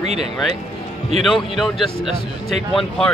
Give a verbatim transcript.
reading, right? You don't you don't just uh, take one part